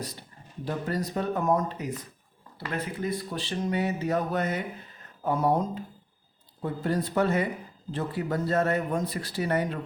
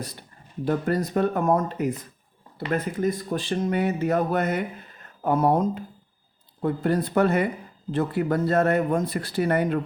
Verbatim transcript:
the principal amount is, तो basically इस question में दिया हुआ है अमाउंट, कोई प्रिंसिपल है जो कि बन जा रहा है वन सिक्सटी नाइन रुपीज़